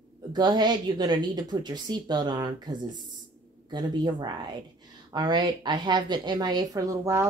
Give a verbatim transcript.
go ahead. You're going to need to put your seatbelt on because it's going to be a ride. All right. I have been M I A for a little while.